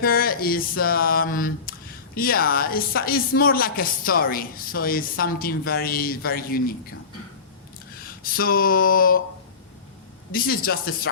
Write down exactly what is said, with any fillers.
paper is, um, yeah, it's, it's more like a story. So it's something very, very unique. So this is just a structure.